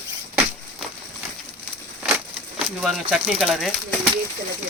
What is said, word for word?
இது பாருங்க சட்னி கலரு,